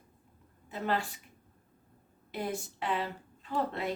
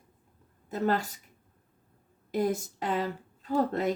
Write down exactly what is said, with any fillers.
the mask is um, probably